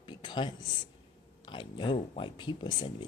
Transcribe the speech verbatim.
because I know why people send me